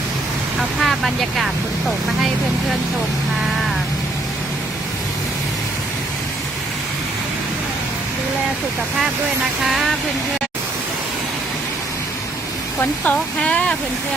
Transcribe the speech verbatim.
เอาภาพบรรยากาศฝนตกมาให้เพื่อนๆชมค่ะดูแลสุขภาพด้วยนะคะเพื่อนๆฝนตกค่ะเพื่อนๆ